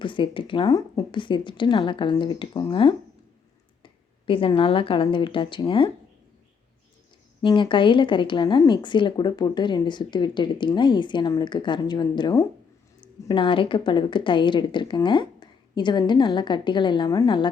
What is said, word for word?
உப்பு சேர்த்துக்கலாம். உப்பு சேர்த்துட்டு நல்லா கலந்து விட்டுக்கோங்க. இப்போ இதை நல்லா கலந்து விட்டாச்சுங்க. நீங்கள் கையில் கரைக்கலன்னா மிக்சியில் கூட போட்டு ரெண்டு சுற்று விட்டு எடுத்திங்கன்னா ஈஸியாக நம்மளுக்கு கரைஞ்சி வந்துடும். இப்போ நான் அரை கப் அளவுக்கு தயிர் எடுத்துருக்கேங்க. இது வந்து நல்லா கட்டிகள் இல்லாமல் நல்லா